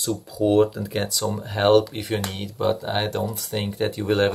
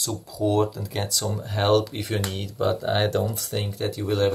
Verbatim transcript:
support and get some help if you need, but I don't think that you will ever